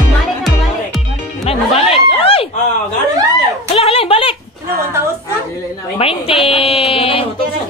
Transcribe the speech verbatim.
Balik na, balik. Nay, mabalik. Ay! Ah, galing balik. Hala, hala, balik. one thousand. twenty.